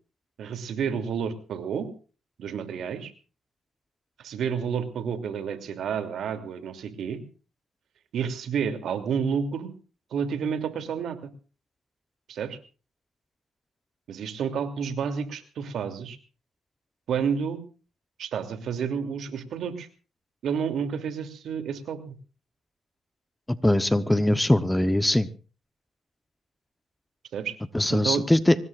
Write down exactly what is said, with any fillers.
receber o valor que pagou dos materiais, receber o valor que pagou pela eletricidade, água e não sei o quê, e receber algum lucro relativamente ao pastel de nata. Percebes? Mas isto são cálculos básicos que tu fazes quando estás a fazer os, os produtos. Ele não, nunca fez esse, esse cálculo. Opa, isso é um bocadinho absurdo, aí sim. Percebes? A pensar então, assim,